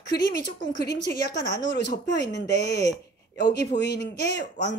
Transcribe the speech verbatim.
그림이 조금 그림책이 약간 안으로 접혀 있는데 여기 보이는 게 왕